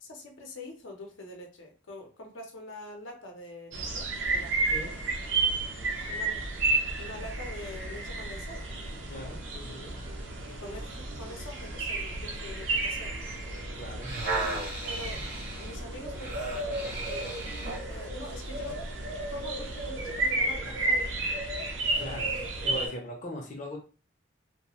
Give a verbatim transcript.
Esa siempre se hizo dulce de leche. Co compras una lata de leche. ¿Qué? Una, una lata de leche condensada. Claro. Con, el, con eso hacemos el dulce de leche casero. Claro. Pero mis amigos me dicen, no, es que yo como dulce de leche porque no va a cantar. Claro. Y voy a decir, no, ¿cómo si lo hago